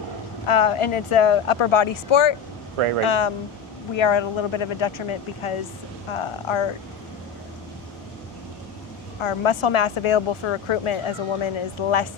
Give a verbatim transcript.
uh, and it's a upper body sport. Right, right. Um, we are at a little bit of a detriment because uh, our our muscle mass available for recruitment as a woman is less